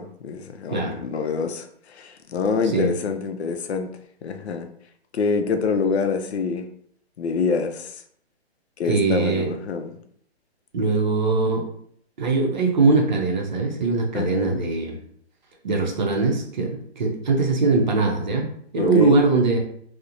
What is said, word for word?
dice, oh, claro. Novedoso. No, interesante, sí. interesante. Ajá. ¿Qué, ¿Qué otro lugar así dirías que eh, está bueno? Luego, hay, hay como una cadena, ¿sabes? Hay una cadena de, de restaurantes que, que antes hacían empanadas, ¿ya? Era okay. un lugar donde